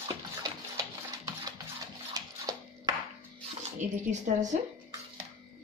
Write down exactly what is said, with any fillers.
ये देखिए इस तरह से